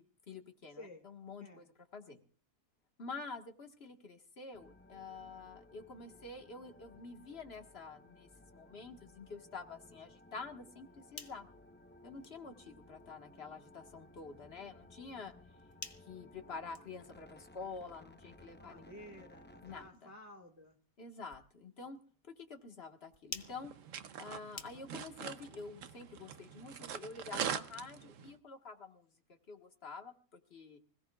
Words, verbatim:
filho pequeno, né, então um monte de coisa para fazer. Mas depois que ele cresceu, uh, eu comecei, eu, eu me via nessa, nesses momentos em que eu estava assim agitada sem precisar. Eu não tinha motivo para estar naquela agitação toda, né? Eu não tinha que preparar a criança para ir para a escola, não tinha que levar ninguém, nada. Falda. Exato. Então, por que que eu precisava daquilo? Então, uh, aí eu comecei a ouvir, eu sempre gostei de música, eu ligava na rádio e eu colocava a música que eu gostava, porque